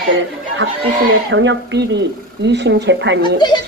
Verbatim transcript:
학부심의 병역 비리 이심 재판이